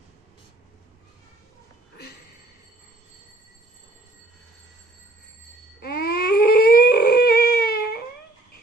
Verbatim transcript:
(no speech)